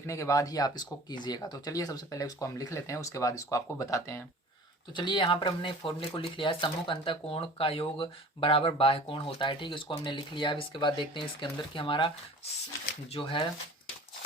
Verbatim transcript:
लिखने के बाद ही आप इसको कीजिएगा। तो चलिए सबसे पहले उसको हम लिख लेते हैं, उसके बाद इसको आपको बताते हैं। तो चलिए यहाँ पर हमने फॉर्मूले को लिख लिया है। सम्मुख अंतःकोण का योग बराबर बाह्य कोण होता है, ठीक है, इसको हमने लिख लिया है। इसके बाद देखते हैं इसके अंदर कि हमारा जो है